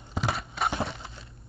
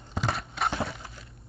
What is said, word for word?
(no speech)